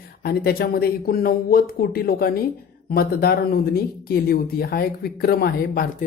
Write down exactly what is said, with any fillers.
आणि त्याच्यामध्ये एकूण नव्वद कोटी लोकांनी मतदार नोंदणी केली होती. हा एक विक्रम आहे भारतीय